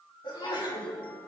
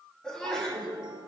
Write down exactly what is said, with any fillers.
(no speech)